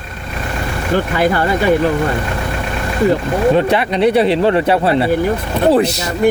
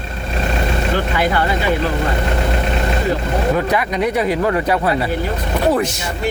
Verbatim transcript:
รถไถเท่านั้นเจ้าเห็นบ่เพื่อนเกือบรถจักรอันนี้เจ้าเห็นบ่รถจักรเพิ่นน่ะเห็นอยู่อุ้ย